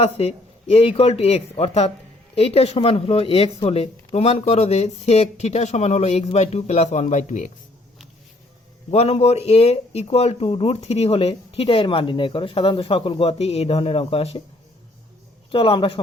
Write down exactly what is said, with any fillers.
আছে এ equal to x, অর্থাৎ এইটা সমান হলো এক্স হলে প্রমাণ করো যে সেক থিটা সমান হলো x by two plus one by two x. গ নম্বর এ ইকুয়াল টু রুট থ্রি হলে থিটা এর মান নির্ণয় করো। সাধারণত সকল গতে এই ধরনের অঙ্ক আসে। চলো আমরা